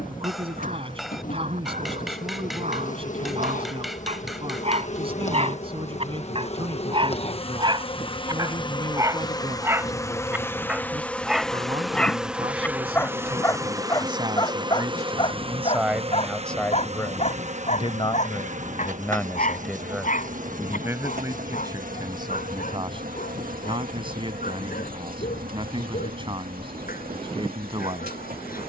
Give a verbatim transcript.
Quick as a flash, Calhoun snatched a small revolver which he carried in his belt, and fired. Just then Night Sergeant Major Tony controlled that gun. Sergeant and Mary tried to grab it, said Walter, but for one thing Natasha was simply capable of. The sounds had reached her from inside and outside the room, and did not move, but none as they did her. And he vividly pictured to himself Natasha, not as he had done in the past, with nothing but her charms which gave him delight,